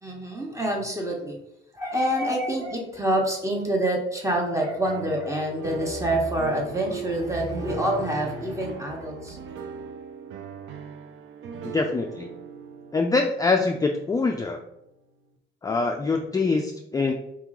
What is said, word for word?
Mm-hmm, absolutely. And I think it taps into that childlike wonder and the desire for adventure that we all have, even adults. Definitely. And then as you get older, uh, your taste in